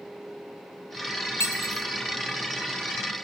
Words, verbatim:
(no speech)